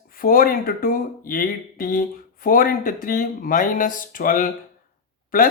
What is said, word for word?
four into two, eighty, four into three, minus twelve, plus